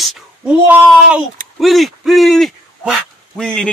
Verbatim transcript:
Wow! Widih, widih, widih. Wah, wih ini